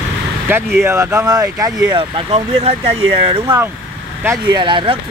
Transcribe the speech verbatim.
Cá dìa bà con ơi, cá dìa bà con biết hết cá dìa rồi đúng không? Cá dìa là rất